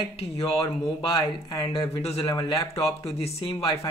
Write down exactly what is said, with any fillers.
Connect your mobile and Windows eleven laptop to the same Wi-Fi